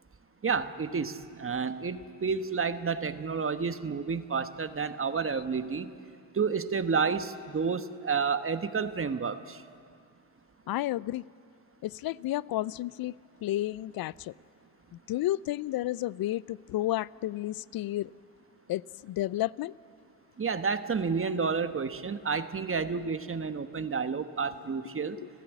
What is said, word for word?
Yeah, it is, and it feels like the technology is moving faster than our ability to stabilize those uh, ethical frameworks. I agree. It's like we are constantly playing catch up. Do you think there is a way to proactively steer its development? Yeah, that's a million dollar question. I think education and open dialogue are crucial.